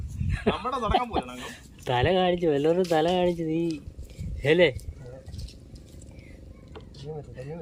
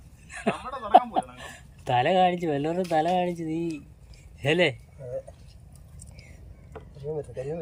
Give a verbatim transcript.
തല കാണിച്ചു, വല്ലവരും തല കാണിച്ചു നീ അല്ലേ?